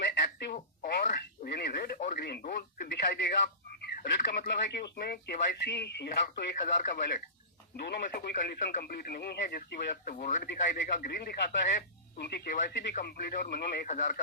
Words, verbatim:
में एक्टिव और यानी रेड और ग्रीन दो दिखाई देगा। रेड का मतलब है कि उसमें केवाईसी या तो एक हजार का बैलेट, दोनों में से कोई कंडीशन कंप्लीट नहीं है, जिसकी वजह से वो रेड दिखाई देगा। ग्रीन दिखाता है उनकी केवाईसी भी कंप्लीट है और मिनिमम एक हजार का